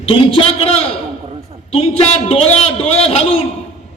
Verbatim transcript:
तुमच्याकडं तुमच्या डोळ्या डोळे घालून